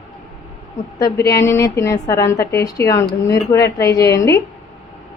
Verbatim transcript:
ఉత్త బిర్యానీనే తినేస్తారు, అంత టేస్టీగా ఉంటుంది. మీరు కూడా ట్రై చేయండి.